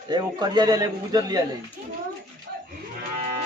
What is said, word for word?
एगो करिया ले ले, उजर लिया ले।